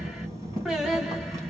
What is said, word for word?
(no speech)